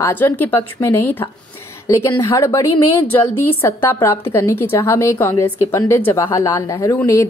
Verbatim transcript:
आचरण के पक्ष में नहीं था, लेकिन हड़बड़ी में जल्दी सत्ता प्राप्त करने की चाह में कांग्रेस के पंडित जवाहरलाल नेहरू ने